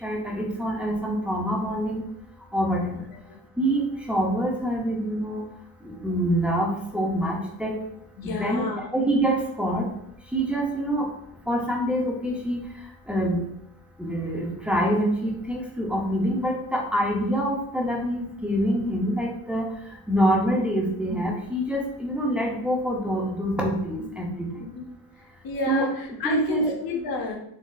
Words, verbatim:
and it's on uh, some trauma bonding or whatever. He showers her with, you know, mm, love so much that Yeah. whenever he gets caught, she just, you know, for some days, okay, she um, uh, tries and she thinks to, of leaving, but the idea of the love he's giving him, like the normal days they have, she just, you know, let go for those, those good days every time. So Yeah, I this can is see that.